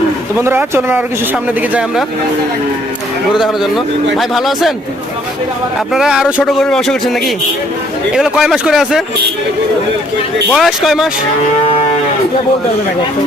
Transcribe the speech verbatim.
তো বন্ধুরা চলুন আরো কিছু সামনের দিকে যাই আমরা গরু দেখানোর জন্য। ভাই ভালো আছেন? আপনারা আরো ছোট গরুর ব্যবসা করছেন নাকি? এগুলো কয় মাস করে আছে? বয়স কয় মাস?